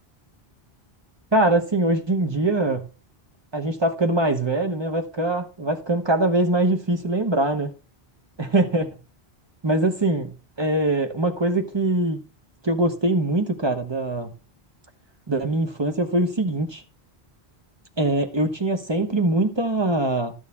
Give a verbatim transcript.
Cara, assim, hoje em dia a gente tá ficando mais velho, né? Vai ficar, vai ficando cada vez mais difícil lembrar, né? Mas assim, é, uma coisa que, que eu gostei muito, cara, da, da minha infância foi o seguinte: é, eu tinha sempre muita,